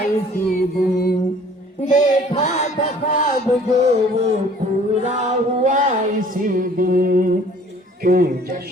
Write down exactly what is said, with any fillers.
देखा था ख्वाब जो वो पूरा हुआ इसी दिन।